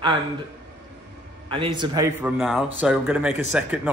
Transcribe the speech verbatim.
and I need to pay for them now, so I'm gonna make a second